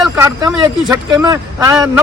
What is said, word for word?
काटते हम एक ही झटके में